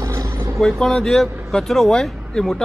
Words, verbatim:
કોઈ પણ જે કચરો હોય એ મોટા